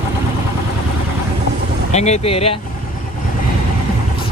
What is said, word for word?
ಹೆಂಗೈತಿ ಏರಿಯಾ?